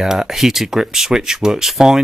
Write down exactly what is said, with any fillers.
uh, heated grip switch works fine.